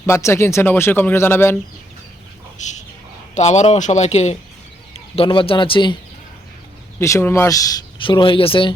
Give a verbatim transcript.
বাচ্চা কিনছেন অবশ্যই কমেন্ট করে জানাবেন। তো আবারও সবাইকে ধন্যবাদ জানাচ্ছি। ডিসেম্বর মাস শুরু হয়ে গেছে।